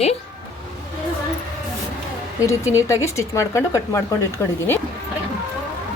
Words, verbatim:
ಈ ರೀತಿ ನೀಟಾಗಿ ಸ್ಟಿಚ್ ಮಾಡ್ಕೊಂಡು ಕಟ್ ಮಾಡ್ಕೊಂಡು ಇಟ್ಕೊಂಡಿದ್ದೀನಿ.